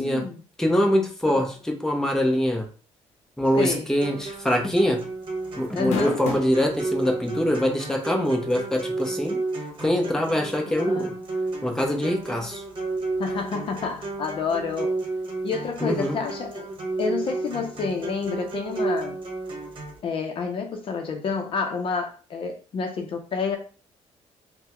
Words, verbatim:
que não é muito forte, tipo uma amarelinha, uma luz Sim. quente, fraquinha, uhum. de uma forma direta em cima da pintura, vai destacar muito, vai ficar tipo assim, quem entrar vai achar que é um, uma casa de ricaço. Adoro! E outra coisa, uhum. você acha, eu não sei se você lembra, tem uma, é, ai não é costela de Adão? Ah, uma, é, não é centopeia,